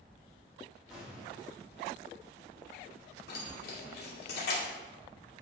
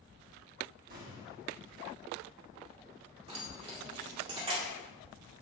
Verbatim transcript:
(no speech)